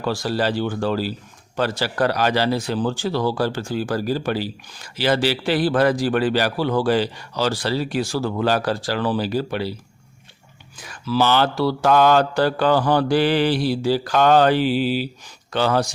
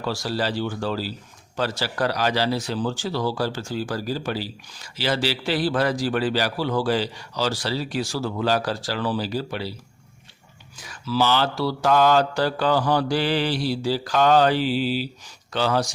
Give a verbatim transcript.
कौशल्या जी उठ दौड़ी, पर चक्कर आ जाने से मूर्छित होकर पृथ्वी पर गिर पड़ी। यह देखते ही भरत जी बड़े व्याकुल हो गए और शरीर की सुध भुलाकर चरणों में गिर पड़े। मातु तात कह देहि दिखाई, कह